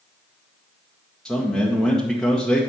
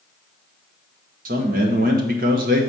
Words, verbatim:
Some men went because they